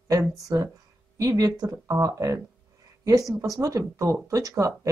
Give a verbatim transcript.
эн си и вектор эй эн. Если мы посмотрим, то точка